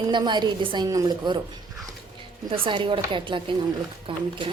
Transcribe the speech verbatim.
இந்த மாதிரி டிசைன் நம்மளுக்கு வரும். இந்த சாரியோட கேட்லாக்கே நான் உங்களுக்கு காமிக்கிறேன்.